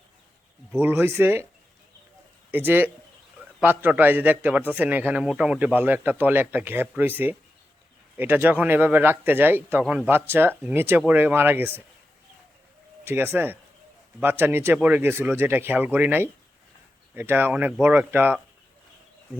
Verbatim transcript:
ভুল হয়েছে। এই যে পাত্রটা এই যে দেখতে পাচ্ছেন এখানে মোটামুটি ভালো একটা তলে একটা গ্যাপ রয়েছে। এটা যখন এভাবে রাখতে যাই তখন বাচ্চা নিচে পড়ে মারা গেছে। ঠিক আছে, বাচ্চা নিচে পড়ে গেছিলো, যেটা খেয়াল করি নাই। এটা অনেক বড় একটা